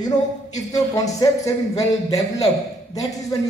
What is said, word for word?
You know, if the concepts have been well developed, that is when you